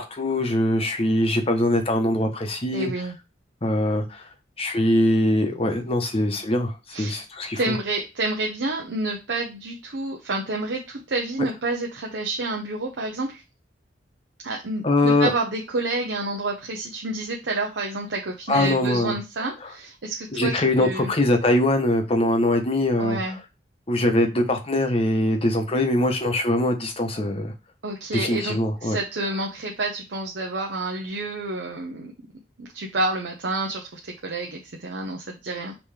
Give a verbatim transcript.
Partout, je je suis j'ai pas besoin d'être à un endroit Et précis, oui. heu, je suis ouais, non, c'est c'est bien, c'est c'est tout ce qu'il Tu faut. aimerais tu aimerais bien ne pas du tout enfin, tu aimerais toute ta vie ne Ouais. pas être attaché à un bureau, par exemple? Ah, n ne pas Heu avoir des collègues à un endroit précis? Tu me disais tout à l'heure, par exemple, ta copine Ah avait non, besoin de non. ça. Est-ce que J'ai toi créé une tu entreprise à Taïwan, heu, pendant un an et demi, heu, Ouais. où j'avais deux partenaires et des employés, mais moi, je non, je suis vraiment à distance, heu, OK et donc définitivement, ouais. ça te manquerait pas, tu penses, d'avoir un lieu, hem, tu pars le matin, tu retrouves tes collègues et cetera, non, ça te dit rien?